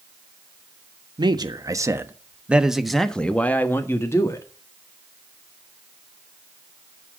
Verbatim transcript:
Major, I said, that is exactly why I want you to do it.